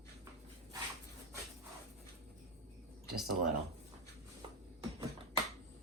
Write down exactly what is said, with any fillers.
Just a little.